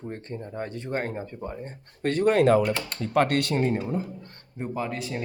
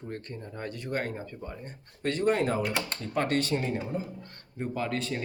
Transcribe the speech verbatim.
ပူရခင်းတာဒါရေချိုးကအိမ်သာဖြစ်ပါတယ်ရေချိုးကအိမ်သာကိုလည်းဒီ partition လေးနဲ့ပေါ့နော်ဒီ partition